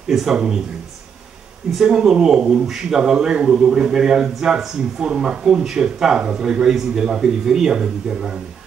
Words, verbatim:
e statunitensi. In secondo luogo, l'uscita dall'euro dovrebbe realizzarsi in forma concertata tra i paesi della periferia mediterranea,